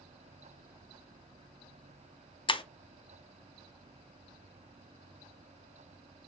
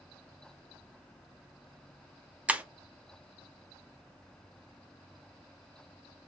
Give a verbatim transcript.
(no speech)